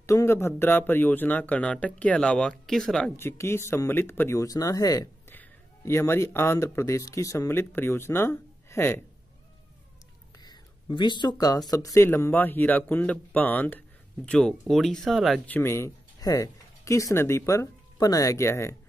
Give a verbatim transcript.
तुंगभद्रा परियोजना कर्नाटक के अलावा किस राज्य की सम्मिलित परियोजना है? ये हमारी आंध्र प्रदेश की सम्मिलित परियोजना है। विश्व का सबसे लंबा हीराकुंड बांध जो ओडिशा राज्य में है किस नदी पर बनाया गया है?